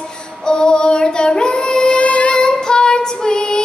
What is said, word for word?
o'er the